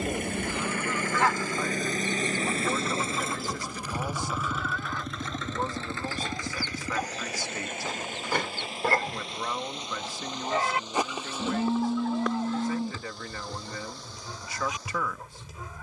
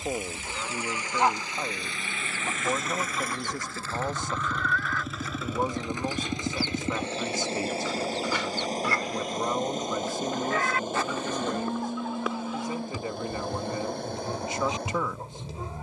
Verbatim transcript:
whole tired, or not that resisted all suffering. It was in the most satisfactory state, but it went round by sinuous and winding ways, presented every now and then sharp turns.